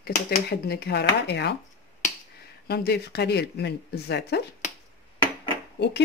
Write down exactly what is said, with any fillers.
كتعطي واحد النكهه رائعه. غنضيف قليل من الزعتر وكي